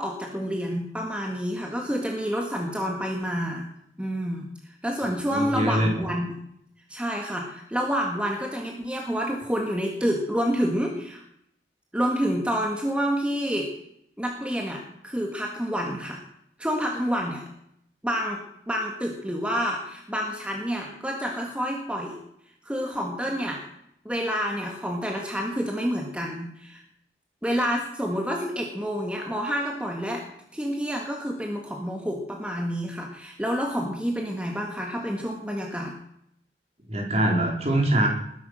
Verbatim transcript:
ออกจากโรงเรียนประมาณนี้ค่ะก็คือจะมีรถสัญจรไปมาอืมแล้วส่วนช่วงระหว่างวันใช่ค่ะระหว่างวันก็จะเงียบๆเพราะว่าทุกคนอยู่ในตึกรวมถึงรวมถึงตอนช่วงที่นักเรียนเนี่ยคือพักกลางวันค่ะช่วงพักกลางวันเนี่ยบางบางตึกหรือว่าบางชั้นเนี่ยก็จะค่อยๆปล่อยคือของเต้นเนี่ยเวลาเนี่ยของแต่ละชั้นคือจะไม่เหมือนกันเวลาสมมุติว่าสิบเอ็ดโมงเนี้ยม.ห้าก็ปล่อยและเที่ยงเที่ยงก็คือเป็นของม.หกประมาณนี้ค่ะแล้วแล้วของพี่เป็นยังไงบ้างคะถ้าเป็นช่วงบรรยากาศบรรยากาศเหรอช่วงเช้า